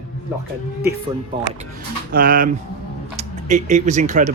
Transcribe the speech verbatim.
like a different bike. Um, it, it was incredible.